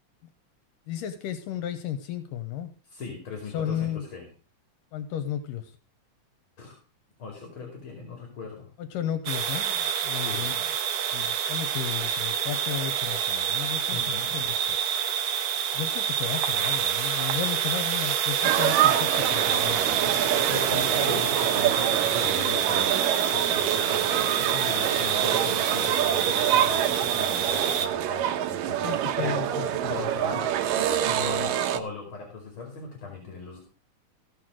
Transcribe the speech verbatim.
Dices que es un Ryzen cinco, ¿no? Sí, tres mil cuatrocientos Son, G. ¿cuántos núcleos? ocho creo que tiene, no recuerdo. Ocho núcleos, ¿no? Muy bien. Sí. Ponle que entre cuatro o ocho núcleos, ¿no? Yo creo que eso es esto. Yo creo que te va a quedar, ¿no? Bueno, te va a dar, yo creo que va a ser poco, pero te va a dar. Sí, te queda un poco. No solo para procesar, sino que también tiene los